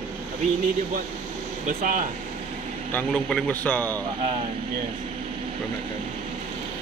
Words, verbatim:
Tapi ini dia buat besar lah. Tanglong paling besar. Ah, yes. Peranakan.